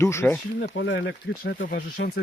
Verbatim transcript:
dusze. Jest silne pole elektryczne towarzyszące